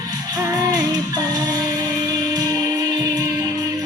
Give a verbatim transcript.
หายไป